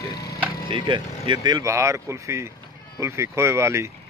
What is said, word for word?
ठीक है। ये दिल बहार कुल्फ़ी कुल्फ़ी खोए वाली